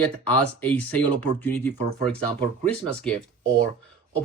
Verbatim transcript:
it as a sale opportunity for, for example, Christmas gift or